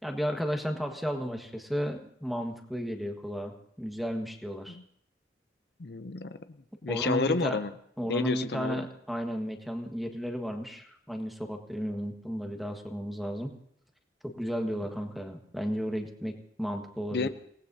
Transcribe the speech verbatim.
Ya bir arkadaştan tavsiye aldım açıkçası. Mantıklı geliyor kulağa. Güzelmiş diyorlar. Hmm, Oranın mekanları bir mı tane oranın? Ne oranın bir diyorsun tam tane olarak? aynen mekan yerleri varmış. Hangi sokakta bilmiyorum, unuttum da bir daha sormamız lazım. Çok güzel diyorlar kanka ya. Bence oraya gitmek mantıklı Benim olabilir.